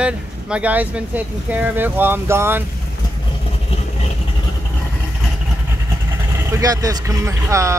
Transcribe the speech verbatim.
Good. My guy's been taking care of it while I'm gone. We got this com uh